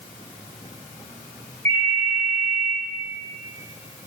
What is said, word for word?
(no speech)